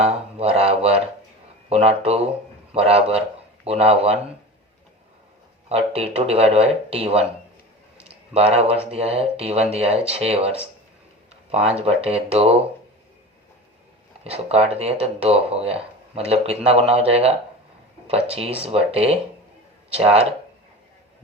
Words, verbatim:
बराबर गुना टू बराबर गुना वन और T to divide by T one. बारह वर्ष दिया है, टी वन दिया है छः वर्ष। पाँच बटे दो, इसको काट दिया तो दो हो गया, मतलब कितना गुना हो जाएगा, पच्चीस बटे चार